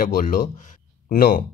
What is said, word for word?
বলল নো